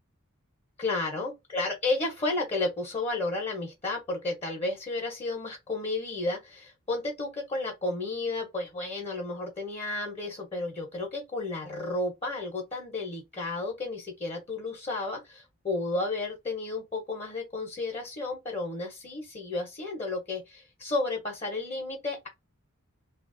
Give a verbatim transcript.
Claro, claro. Ella fue la que le puso valor a la amistad, porque tal vez si hubiera sido más comedida, ponte tú que con la comida, pues bueno, a lo mejor tenía hambre y eso, pero yo creo que con la ropa, algo tan delicado que ni siquiera tú lo usabas, pudo haber tenido un poco más de consideración, pero aún así siguió haciendo lo que sobrepasar el límite